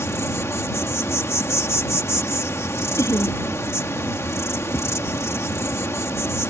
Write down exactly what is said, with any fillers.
Mhm.